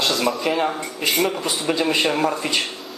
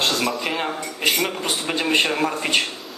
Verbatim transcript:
nasze zmartwienia, jeśli my po prostu będziemy się martwić